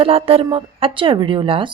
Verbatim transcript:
चला तर मग आजच्या व्हिडिओला